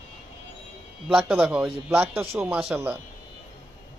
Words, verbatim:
ব্ল্যাকটা দেখো, ওই যে ব্ল্যাকটা শো, মাশাআল্লাহ।